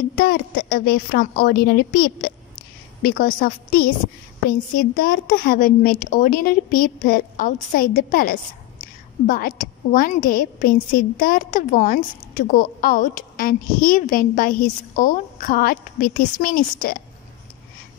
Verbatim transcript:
Siddhartha away from ordinary people. Because of this, Prince Siddhartha haven't met ordinary people outside the palace. But one day, Prince Siddhartha wants to go out and he went by his own cart with his minister.